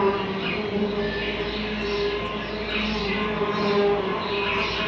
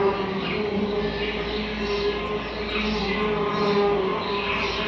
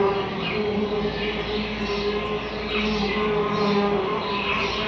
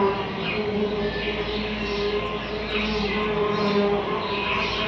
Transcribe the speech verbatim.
(no speech)